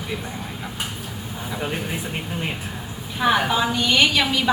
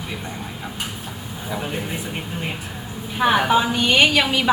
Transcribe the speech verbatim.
เปลี่ยนแปลงไหมครับตอนนี้สักนิดนึงเนี่ยค่ะตอนนี้ยังมี